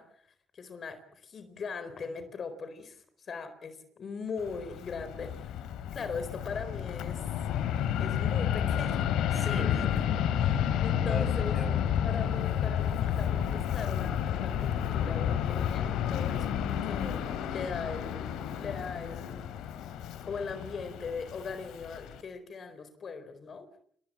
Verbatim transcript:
que es una gigante metrópolis, o sea, es muy grande. Claro, esto para mí es, es muy pequeño. Sí. Entonces, para mí, para mí está conquistar la, la cultura europea, todo eso que le da el, le da el, como el ambiente de hogareño que, que dan los pueblos, ¿no?